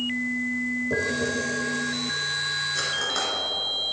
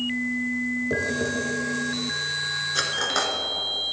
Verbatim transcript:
(no speech)